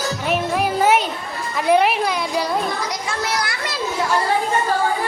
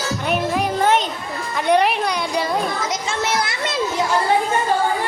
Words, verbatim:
Rain, rain, rain. Ada rain lah, ada rain. Ada kameramen. Ya Allah, ini kan bawahnya.